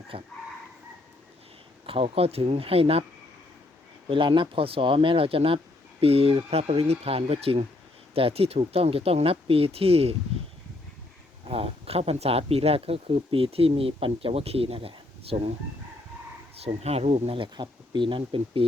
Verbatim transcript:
ครับเขาก็ถึงให้นับเวลานับพศแม้เราจะนับปีพระปรินิพพานก็จริงแต่ที่ถูกต้องจะต้องนับปีที่เข้าพรรษาปีแรกก็คือปีที่มีปัญจวัคคีย์นั่นแหละสงฆ์สงฆ์ห้ารูปนั่นแหละครับปีนั้นเป็นปี